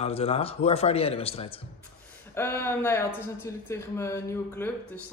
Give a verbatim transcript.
Den Haag. Hoe ervaarde jij de wedstrijd? Uh, nou ja, het is natuurlijk tegen mijn nieuwe club, dus